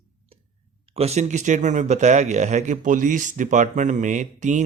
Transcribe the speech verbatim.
question की statement में बताया गया है कि पुलिस डिपार्टमेंट में तीन